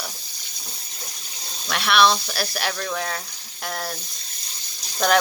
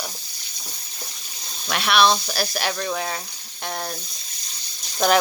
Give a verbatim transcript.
my house is everywhere, and that I